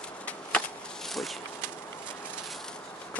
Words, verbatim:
Ой.